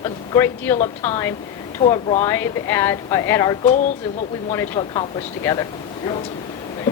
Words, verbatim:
a great deal of time to arrive at uh, at our goals and what we wanted to accomplish together.